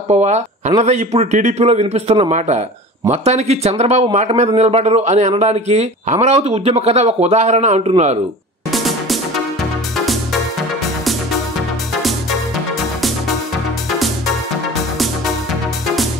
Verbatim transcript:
తప్పవా అన్నదే ఇప్పుడు టీడీపీలో వినిపిస్తున్న మాట. మొత్తానికి చంద్రబాబు మాట మీద నిలబడరు అని అనడానికి అమరావతి ఉద్యమ కథ ఒక ఉదాహరణ అంటున్నారు.